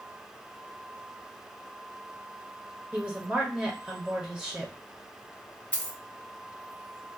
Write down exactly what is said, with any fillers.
He was a martinet on board his ship.